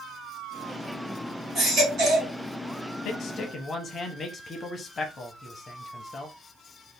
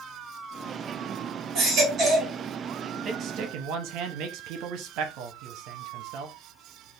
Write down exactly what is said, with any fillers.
Thick stick in one's hand makes people respectful, he was saying to himself.